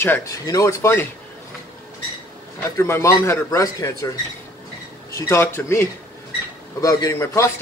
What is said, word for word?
checked. You know what's funny? After my mom had her breast cancer, she talked to me about getting my prostate